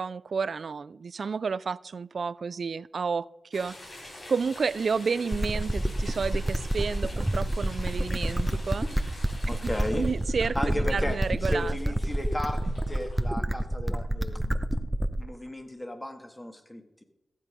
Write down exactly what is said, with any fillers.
Ancora no, diciamo che lo faccio un po' così, a occhio. Comunque li ho bene in mente tutti i soldi che spendo, purtroppo non me li dimentico. Okay. Quindi cerco Anche di darmi una perché se regolata. utilizzi le carte, la carta della, eh, i movimenti della banca sono scritti.